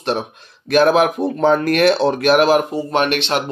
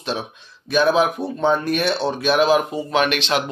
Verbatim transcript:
तरफ ग्यारह बार फूंक मारनी है और ग्यारह बार फूंक मारने के साथ